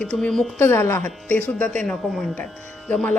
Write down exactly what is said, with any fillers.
की तुम्ही मुक्त झाला आहात ते सुद्धा ते नको म्हणतात. जर मला